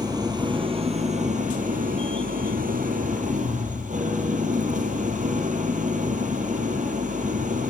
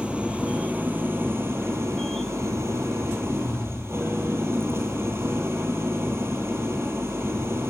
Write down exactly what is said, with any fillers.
(no speech)